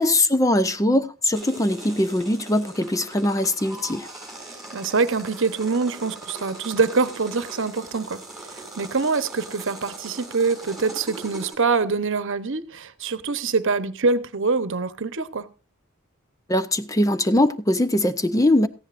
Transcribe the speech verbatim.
Souvent à jour, surtout quand l'équipe évolue, tu vois, pour qu'elle puisse vraiment rester utile. Ah, c'est vrai qu'impliquer tout le monde, je pense qu'on sera tous d'accord pour dire que c'est important, quoi. Mais comment est-ce que je peux faire participer peut-être ceux qui n'osent pas, heu, donner leur avis, surtout si c'est pas habituel pour eux ou dans leur culture, quoi? Alors tu peux éventuellement proposer des ateliers ou même